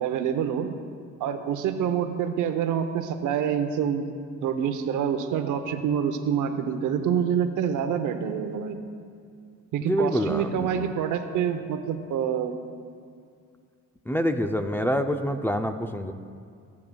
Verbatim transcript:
Available हो, और उसे प्रमोट करके अगर हम अपने सप्लाई इनसे प्रोड्यूस करवाए, उसका ड्रॉप शिपिंग और उसकी मार्केटिंग करें, तो मुझे लगता है ज़्यादा बेटर होगा भाई, क्योंकि जी बिल्कुल। कॉस्टिंग भी कम आएगी प्रोडक्ट पे, मतलब मैं देखिए सर, मेरा कुछ मैं प्लान आपको समझा